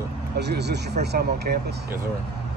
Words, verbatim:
Is this your first time on campus? Yes, sir.